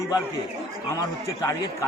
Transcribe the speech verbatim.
এবারকে আমার হচ্ছে টার্গেট